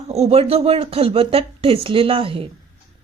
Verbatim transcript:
उबडधोबड खलबत्त्यात ठेचलेला आहे.